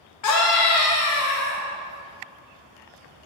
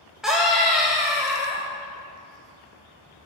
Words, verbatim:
(no speech)